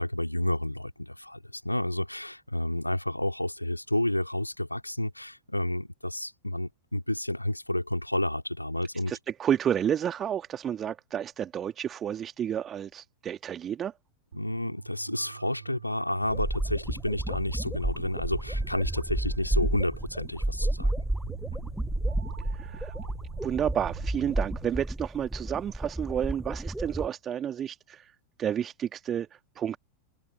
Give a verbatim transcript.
bei jüngeren Leuten der Fall ist, ne? Also, ähm, einfach auch aus der Historie rausgewachsen, ähm, dass man 'n bisschen Angst vor der Kontrolle hatte damals Ist und das 'ne kulturelle Sache auch, dass man sagt, da ist der Deutsche vorsichtiger als der Italiener? Hm, das ist vorstellbar, aber tatsächlich bin ich da nicht so genau drin. Also, kann ich tatsächlich nicht so hundertprozentig was zu sagen. Wunderbar, vielen Dank. Wenn wir jetzt noch mal zusammenfassen wollen, was ist denn so aus deiner Sicht der wichtigste Punkt